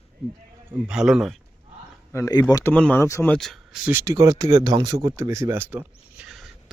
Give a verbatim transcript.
ভালো নয়, কারণ এই বর্তমান মানব সমাজ সৃষ্টি করার থেকে ধ্বংস করতে বেশি ব্যস্ত।